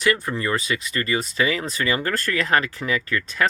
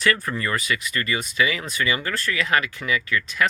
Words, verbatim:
Tim from Your Six Studios. Today in this video I'm going to show you how to connect your Tesla